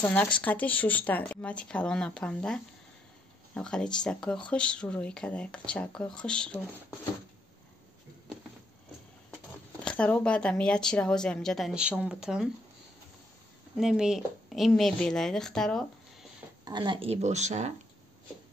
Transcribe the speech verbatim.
نقش قطعی شوشتن ماتی کلان نپامده نو خالی چیزا که خوش رو روی کده کلچه که خوش رو بخترو بعد امیه چی را هوزی همینجا در نشان بتون نمی این میبیله دخترو انا ای باشه